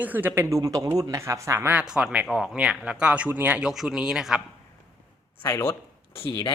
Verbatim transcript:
นี่คือจะเป็นดุมตรงรุ่นนะครับสามารถถอดแม็กออกเนี่ยแล้วก็เอาชุดนี้ยกชุดนี้นะครับใส่รถขี่ได้